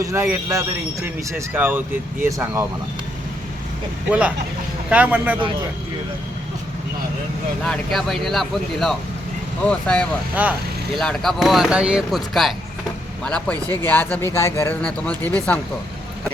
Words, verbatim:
योजना घेतला तर यांचे विशेष काय होते ते सांगावं मला. बोला काय म्हणणं तुमचं. लाडक्या बहिणीला आपण दिला हो साहेब. हा हे लाडका भाऊ आता हे कुचका आहे. मला पैसे घ्यायचं बी काय गरज नाही तुम्हाला ते बी सांगतो.